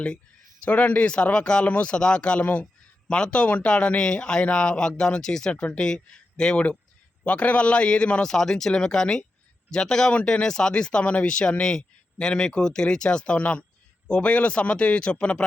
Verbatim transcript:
చూడండి, సర్వకాలము సదాకాలము మనతో ఉంటాడని ఆయన వాగ్దానం చేసినటువంటి దేవుడు. ఒకరి వల్ల ఏది మనం సాధించలేము, కానీ జతగా ఉంటేనే సాధిస్తామన్న విషయాన్ని నేను మీకు తెలియచేస్తా ఉన్నాం. ఉభయుల సమ్మతి చొప్పున